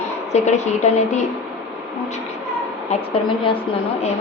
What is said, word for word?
So ఇక్కడ heat అనేది experiment చేస్తున్నాను. ఏమో